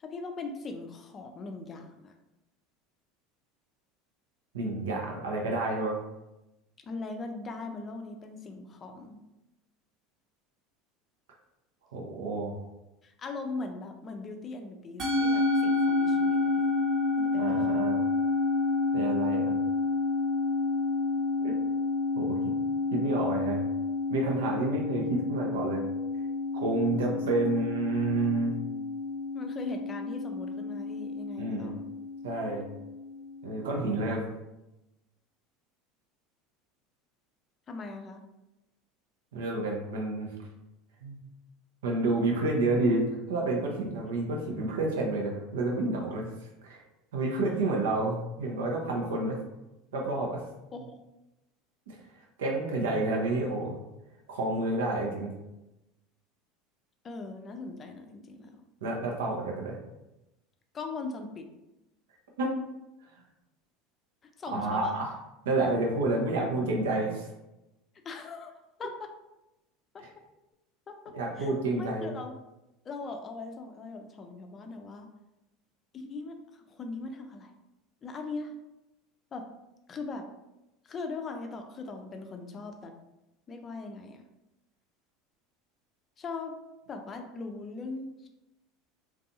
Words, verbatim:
ถ้าพี่ต้องเป็นสิ่งของหนึ่งอย่างอะหนึ่งอย่างอะไรก็ได้ใช่ไหมอะไรก็ได้บนโลกนี้เป็นสิ่งของโหอารมณ์เหมือนแบบเหมือน Beauty and the Beast ที่แบบสิ่งของมีชีวิตอะพี่ที่จะเป็นอ่าเป็นอะไรอ่ะโหคิดคิดไม่ออกเลยนะมีคำถามที่ไม่เคยคิดขึ้นมาก่อนเลยคงจะเป็นมันคือเหตุการณ์ที่สมมุติขึ้นมาพี่ยังไงอืมก็ต้องใช่เออก้อนหินแล้วกันทำไมอะคะไม่รู้เหมือนกันมันมันดูมีเพื่อนเยอะดีถ้าเราเป็นก้อนหินเรามีก้อนหินเป็นเพื่อนแทนเลยนะเราจะไม่เหงาเลยเรามีเพื่อนที่เหมือนเราอย่างน้อยก็พันคนนะรอบๆอะโอ้แก๊งขยายขนาดนี้โอ้โหครองเมืองได้จริงเออน่าสนใจนะจริงๆแล้วและและเป้าอะไรก็ได้กล้องวงจรปิดสองอ่ช็อตอะานั่นแหละจะพูดแล้วไม่อยากพูดเกรงใจอยากพูดเกรงใจไม่คือเราเราแบบเอาไว้ส่องอะไรแบบช่องชาวบ้านนะว่าอีนี่มันคนนี้มันทำอะไรแล้วอันเนี้ยแบบคือแบบคือด้วยความที่ตองคือตองเป็นคนชอบแบบเรียกว่ายังไงอะชอบแบบว่ารู้เรื่อง